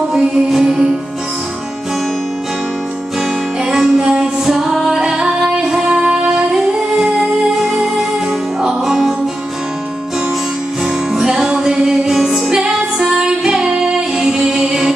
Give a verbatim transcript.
And I thought I had it all. Well, this